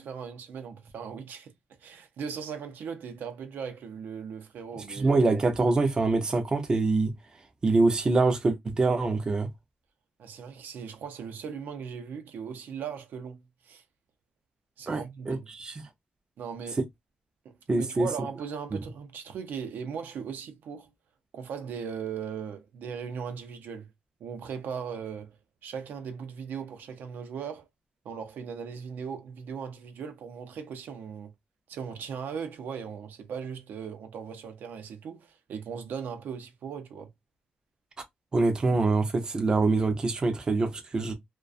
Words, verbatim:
faire en une semaine, on peut faire un week-end. deux cent cinquante kilos, t'es t'es un peu dur avec le, le- le frérot, mais Excuse-moi, il a quatorze ans, il fait un mètre cinquante et il, il est aussi large que le terrain. Donc, euh, ah, c'est vrai que c'est, je crois, que c'est le seul humain que j'ai vu qui est aussi large que long. C'est vraiment ouais, et dingue. tu- Non, mais, c'est c'est- mais tu c'est- vois, leur c'est- imposer un peu un petit truc, et, et moi, je suis aussi pour qu'on fasse des, euh, des réunions individuelles où on prépare euh, chacun des bouts de vidéo pour chacun de nos joueurs. Et on leur fait une analyse vidéo, vidéo individuelle pour montrer qu'aussi on, tu sais, on tient à eux, tu vois, et on c'est pas juste euh, on t'envoie sur le terrain et c'est tout, et qu'on se donne un peu aussi pour eux, tu vois. Honnêtement, euh, en fait, c'est- la remise en question est très dure parce que je,